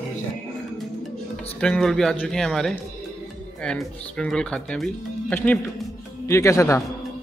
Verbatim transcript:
Spring roll भी आ चुके हैं हमारे, एंड स्प्रिंग रोल खाते हैं अभी। अश्नी ये कैसा था?